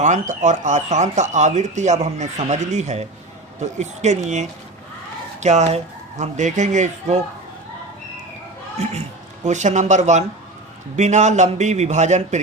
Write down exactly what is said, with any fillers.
शांत और अशांत आवृत्ति अब हमने समझ ली है। तो इसके लिए क्या है हम देखेंगे इसको। क्वेश्चन नंबर वन, बिना लंबी विभाजन